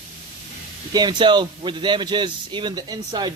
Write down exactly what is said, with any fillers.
You can't even tell where the damage is. Even the inside